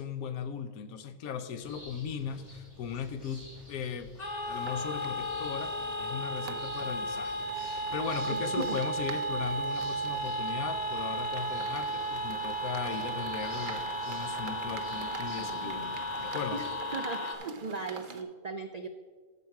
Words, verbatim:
un buen adulto. Entonces, claro, si eso lo combinas con una actitud eh, a lo mejor sobreprotectora, es una receta para el desastre. Pero bueno, creo que eso lo podemos seguir explorando en una próxima oportunidad. Por ahora tengo que dejarte, pues me toca ir a atender un asunto aquí de seguridad. ¿De acuerdo? Vale, sí, totalmente. Yo